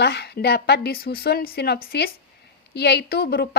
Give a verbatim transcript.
dapat disusun sinopsis, yaitu berupa